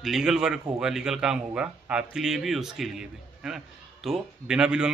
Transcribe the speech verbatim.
Legal work होगा, legal काम होगा आपके लिए भी उसके लिए भी, है ना। तो बिना बिल